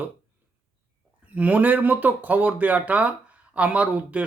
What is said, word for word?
মনের মতো খবর দেওয়াটা আমার উদ্দেশ্য।